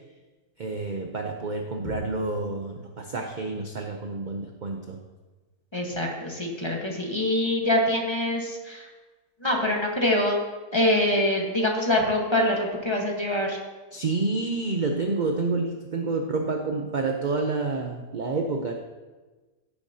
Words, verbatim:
eh, para poder comprar los, los pasajes y nos salga con un buen descuento. Exacto, sí, claro que sí. Y ya tienes, no, pero no creo, eh, digamos la ropa, la ropa que vas a llevar. Sí, lo tengo, tengo listo, tengo ropa como para toda la, la época.